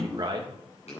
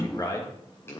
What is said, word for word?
right